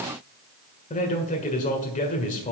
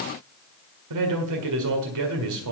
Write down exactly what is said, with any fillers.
But I don't think it is altogether his fault.